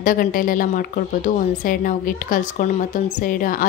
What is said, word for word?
ಅರ್ಧ ಗಂಟೆಲೆಲ್ಲ ಮಾಡ್ಕೊಳ್ಬೋದು. ಒಂದು ಸೈಡ್ ನಾವು ಹಿಟ್ಟು ಕಲಿಸ್ಕೊಂಡು ಮತ್ತೊಂದು ಸೈಡ್